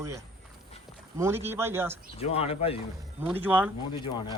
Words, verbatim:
ਹੋ ਗਿਆ ਮੂੰਹ ਦੀ ਕੀ ਭਾਈ ਲਿਆਸ ਜਵਾਨ ਹੈ ਭਾਜੀ ਮੂੰਹ ਦੀ ਜਵਾਨ ਮੂੰਹ ਦੀ ਜਵਾਨ ਹੈ